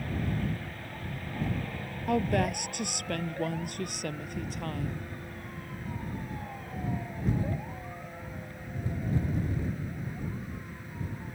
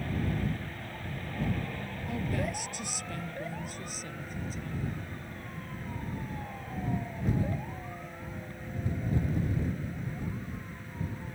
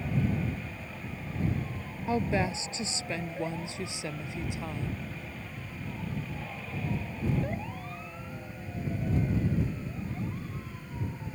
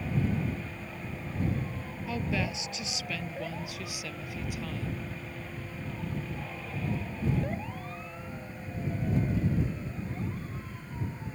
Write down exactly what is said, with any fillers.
How best to spend one's Yosemite time.